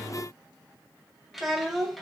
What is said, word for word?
Mami.